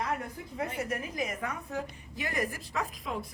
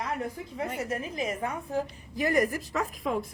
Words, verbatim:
Là, ceux qui veulent oui. se donner de l'aisance, il y a le zip, je pense qu'il fonctionne.